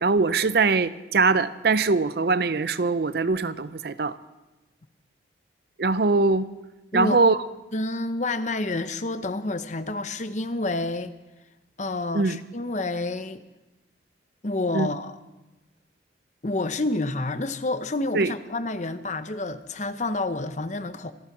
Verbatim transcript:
然后我是在家的，但是我和外卖员说我在路上，等会才到。然后，然后，跟外卖员说等会儿才到，是因为，呃，是嗯因为嗯，我我是女孩儿，那说说明我不想让对外卖员把这个餐放到我的房间门口。